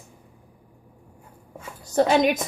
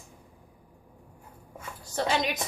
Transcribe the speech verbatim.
So, and it's